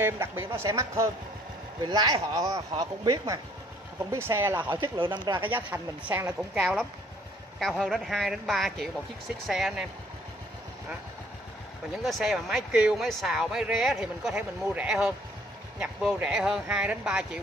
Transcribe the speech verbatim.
Em đặc biệt nó sẽ mắc hơn vì lái họ họ cũng biết mà, không biết xe là họ chất lượng đâm ra cái giá thành mình sang lại cũng cao lắm, cao hơn đến hai đến ba triệu một chiếc chiếc xe anh em. Đó. Còn những cái xe mà máy kêu, máy xào, máy ré thì mình có thể mình mua rẻ hơn, nhập vô rẻ hơn hai đến ba triệu